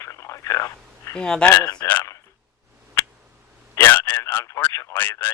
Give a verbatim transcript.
and like that. Yeah, that and, was... Um, yeah, and unfortunately, they